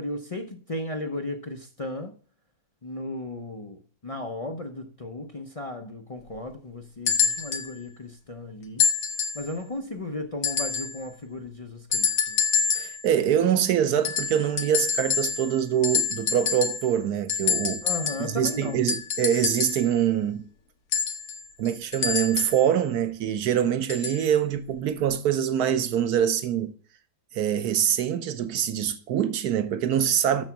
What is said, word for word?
Eu sei que tem alegoria cristã no, na obra do Tolkien, sabe? Eu concordo com você, existe uma alegoria cristã ali, mas eu não consigo ver Tom Bombadil com a figura de Jesus Cristo. É, eu não sei exato porque eu não li as cartas todas do, do próprio autor, né? Que o, Aham, eu também existem, não. ex- é, existem um, como é que chama, né? Um fórum, né? Que geralmente ali é onde publicam as coisas mais, vamos dizer assim, é, recentes do que se discute, né? Porque não se sabe